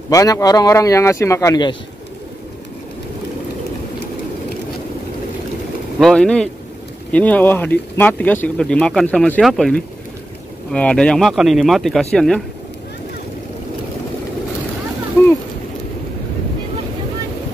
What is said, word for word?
Banyak orang-orang yang ngasih makan, guys. Loh, ini ini wah di, mati guys, itu dimakan sama siapa ini? Wah, ada yang makan ini, mati, kasihan ya. Uh.